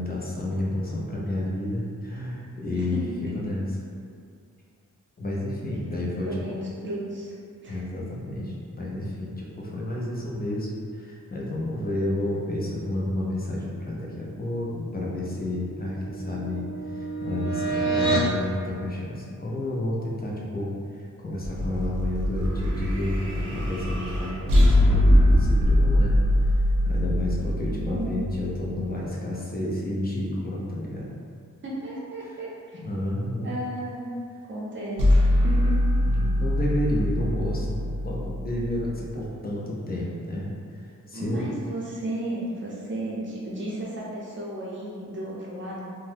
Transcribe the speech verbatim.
Meditação e emoção pra minha vida. E que que acontece? Mas enfim, daí foi Colher tipo os frutos. exatamente. Mas enfim, tipo, foi mais isso mesmo. Aí vamos ver, eu vou ver se eu mando uma mensagem pra ela daqui a pouco, pra ver se, ah, quem sabe ela me aceita, né, tem uma chance. Ou eu vou tentar, tipo, conversar com ela amanhã durante o dia, pra ver se a gente marca uma chamada. Sempre bom, né? Ainda mais porque ultimamente eu tô numa escassez ridícula, tá ligado? Aham. Ah, acontece. Não deveria, não moço. Não deveria ser por tanto tempo, né? Se eu. Mas você você, tipo, disse essa pessoa aí do outro lado